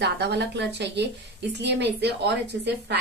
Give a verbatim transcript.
ज्यादा वाला कलर चाहिए, इसलिए मैं इसे और अच्छे से फ्राई